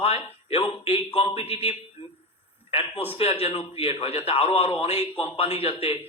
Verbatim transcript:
হয় এবং এই কম্পিটিটিভ অ্যাটমসফিয়ার যেন ক্রিয়েট হয়, যাতে আরো আরো অনেক কোম্পানি যাতে